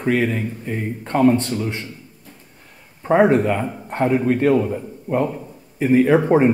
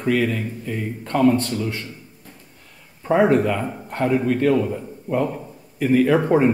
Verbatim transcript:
creating a common solution. Prior to that, how did we deal with it? Well, in the airport